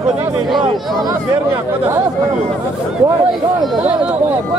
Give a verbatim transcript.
Ходили, играл, Верняк, подошли.